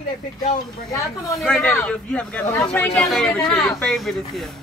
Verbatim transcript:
That big dog and bring Y'all come on in the house. If you haven't got a picture with your favorite, your favorite is here.